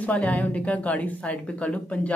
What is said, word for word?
वाले आए, उन्होंने कहा गाड़ी साइड पे कर लो, पंजाब